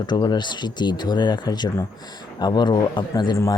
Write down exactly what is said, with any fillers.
ছোটোবেলার স্মৃতি ধরে রাখার জন্য আবারও আপনাদের